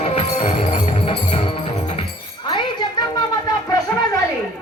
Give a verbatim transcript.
आई जगदंबा माता प्रसन्न झाली.